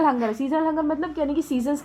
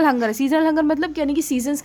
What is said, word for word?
hunger, seasonal hunger मतलब यानी कि सीजन्स